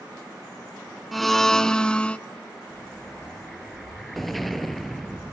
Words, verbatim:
(no speech)